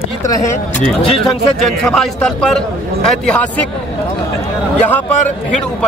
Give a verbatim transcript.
जीत रहे जिस ढंग से जनसभा स्थल पर ऐतिहासिक यहाँ पर भीड़